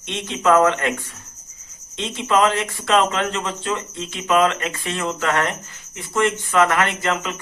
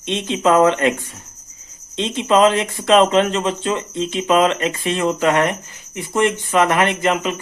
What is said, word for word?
ई की power x. ई की power x का अवकलन जो बच्चों ई की पावर एक्स ही होता है। इसको एक साधारण एग्जाम्पल